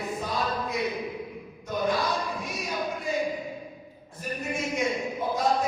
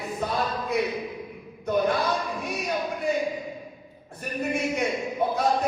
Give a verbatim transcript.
साल के दौरान ही अपने जिंदगी के औकात